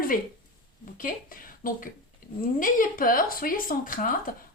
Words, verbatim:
lever. Ok? Donc, n'ayez peur, soyez sans crainte.